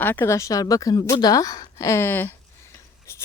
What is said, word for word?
Arkadaşlar bakın bu da e,